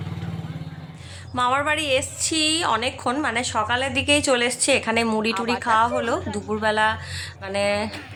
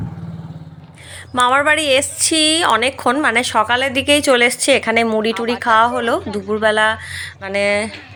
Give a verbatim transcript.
মামার বাড়ি এসছি অনেকক্ষণ, মানে সকালের দিকেই চলে এসছি। এখানে মুড়ি টুড়ি খাওয়া হলো, দুপুরবেলা মানে